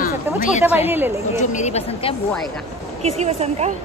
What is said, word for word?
वो छोटा वाले ले लेंगे, जो मेरी पसंद का है वो आएगा। किसकी पसंद का?